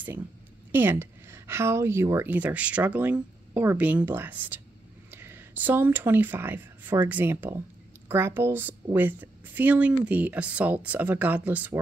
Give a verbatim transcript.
and how you are either struggling or being blessed. Psalm twenty-five, for example, grapples with feeling the assaults of a godless world.